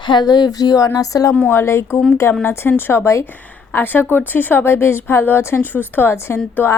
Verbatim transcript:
Hello everyone, আসসালামু আলাইকুম। কেমন আছেন সবাই? আশা করছি সবাই বেশ ভালো আছেন, সুস্থ আছেন। তো